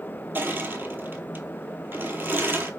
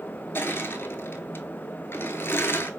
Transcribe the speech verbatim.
(no speech)